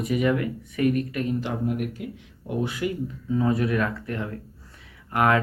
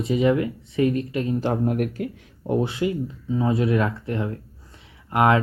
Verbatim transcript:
পচে যাবে, সেই দিকটা কিন্তু আপনাদেরকে অবশ্যই নজরে রাখতে হবে। আর